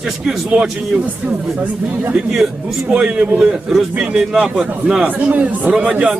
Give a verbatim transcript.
Тяжких злочинів, які скоєні були розбійний напад на громадян.